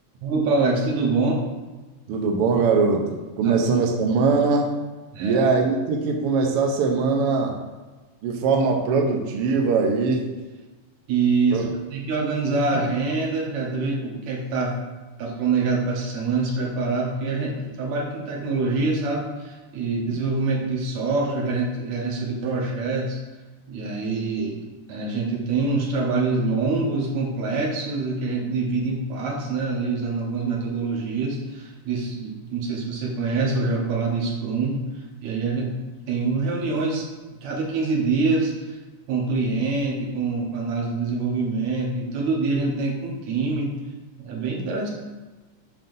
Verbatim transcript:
Opa, Alex, tudo bom? Tudo bom, garoto? Começando a Aqui, semana, e é, aí tem que começar a semana de forma produtiva aí. isso, tem que organizar a agenda, já ver o que é que tá, tá planejado para essa semana, se preparar, porque a gente trabalha com tecnologia, sabe? E desenvolvimento de software, gerência gerência de projetos, e aí eh, a gente tem uns trabalhos longos, complexos, que a gente divide em partes, né? Ali usando algumas metodologias, de- não sei se você conhece, eu já vou falar de Scrum, e aí a gente tem reuniões cada quinze dias, com o cliente, com análise de desenvolvimento, e todo dia a gente tem com o time. É bem interessante.